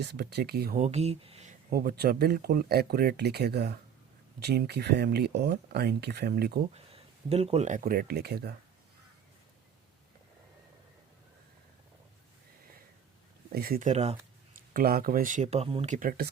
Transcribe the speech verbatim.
जिस बच्चे की होगी वो बच्चा बिल्कुल एक्यूरेट लिखेगा, जीम की फैमिली और आइन की फैमिली को बिल्कुल एक्यूरेट लिखेगा। इसी तरह क्लॉकवाइज शेप ऑफ मून की प्रैक्टिस